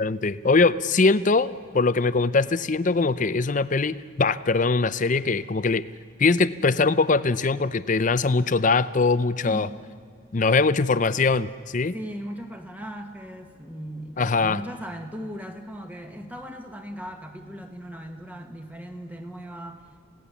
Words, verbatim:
Bastante. Obvio, siento, por lo que me comentaste, siento como que es una peli, bah, perdón, una serie que como que le tienes que prestar un poco de atención porque te lanza mucho dato, mucho, Sí, no ve mucha información, sí, ¿sí? muchos personajes y, y Ajá, muchas aventuras. Es como que está bueno eso también, cada capítulo tiene una aventura diferente, nueva.